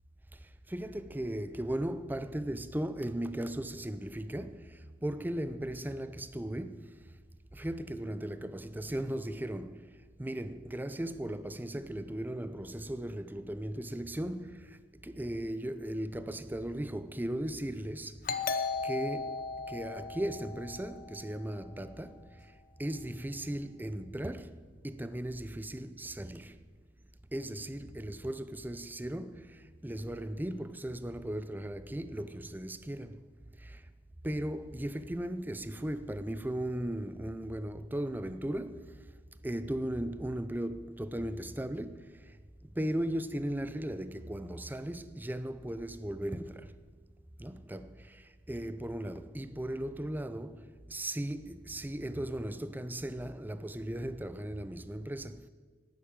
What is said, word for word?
Fíjate que, que, bueno, parte de esto en mi caso se simplifica porque la empresa en la que estuve, fíjate que durante la capacitación nos dijeron, miren, gracias por la paciencia que le tuvieron al proceso de reclutamiento y selección. Eh, yo, el capacitador dijo, quiero decirles que, que aquí esta empresa, que se llama Tata, es difícil entrar y también es difícil salir. Es decir, el esfuerzo que ustedes hicieron les va a rendir porque ustedes van a poder trabajar aquí lo que ustedes quieran. Pero, y efectivamente así fue, para mí fue un, un bueno, toda una aventura. Eh, tuve un, un empleo totalmente estable, pero ellos tienen la regla de que cuando sales ya no puedes volver a entrar, ¿no? Eh, por un lado. Y por el otro lado, sí, sí, entonces bueno, esto cancela la posibilidad de trabajar en la misma empresa.